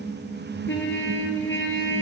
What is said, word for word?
(no speech)